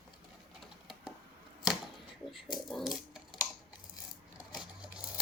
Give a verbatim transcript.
Şuradan